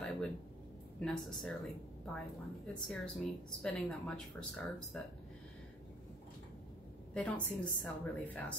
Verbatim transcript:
I would necessarily buy one. It scares me spending that much for scarves that they don't seem to sell really fast.